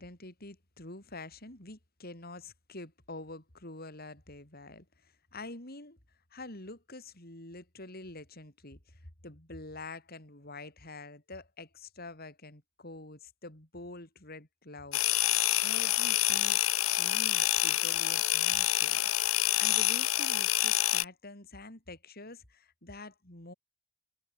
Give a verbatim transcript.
identity through fashion, we cannot skip over Cruella de Vil. I mean, her look is literally legendary. The black and white hair, the extravagant coats, the bold red gloves, every piece screams rebellion and chaos. And the way she mixes patterns and textures, that